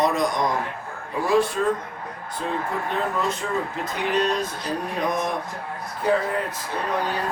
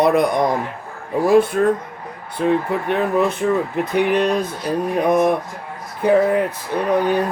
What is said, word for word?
bought a um a roaster, so we put it in a roaster with potatoes and uh carrots and onions.